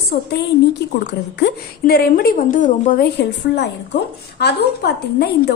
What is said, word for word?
சொத்தையை நீக்கி கொடுக்கறதுக்கு இந்த ரெமெடி வந்து ரொம்பவே ஹெல்ப்ஃபுல்லாக இருக்கும். அதுவும் பார்த்தீங்கன்னா இந்த